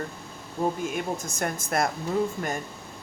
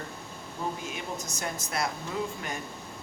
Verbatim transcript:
will be able to sense that movement